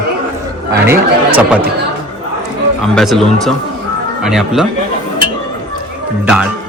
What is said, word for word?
आणि चपाती, आंब्याचं लोणचं आणि आपलं डाळ.